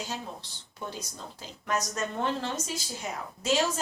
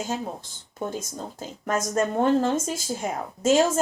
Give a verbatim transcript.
remorso. Por isso não tem. Mas o demônio não existe real. Deus